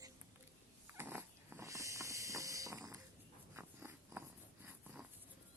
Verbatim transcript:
(no speech)